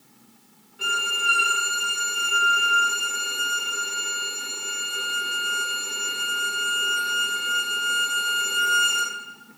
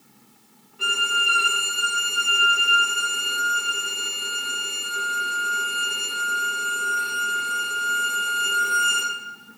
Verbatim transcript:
(no speech)